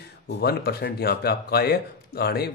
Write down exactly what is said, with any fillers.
one percent यहाँ पे आपका ये आने